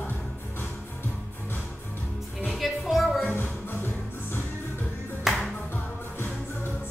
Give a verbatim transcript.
Take it forward.